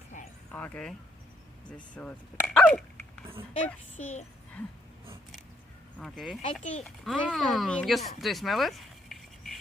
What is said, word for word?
Okay. Okay. This is a little bit. Oh! Oopsie. Okay. I think this mm, will be you, do you smell it?